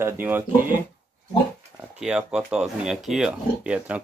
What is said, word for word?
Tadinho aqui. Aqui é a cotozinha aqui, ó. Pé tranquilo.